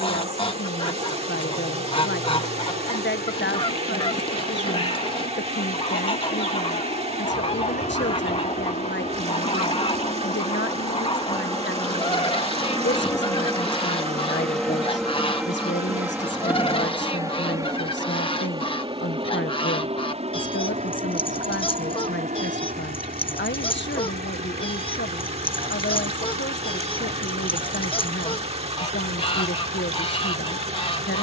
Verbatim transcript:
love openness by the writer, and that the love of courage is the one that can bend anyone. And so even the children began liking Maria and did not always mind having Maria. This was not entirely an idle boast. His readiness to spend a large sum of money for a small thing on the part of Will, as Philip and some of his classmates might have testified. I am sure there won't be any trouble, although I suppose that it can't be laid aside tonight, as long as Edith feels as she does. That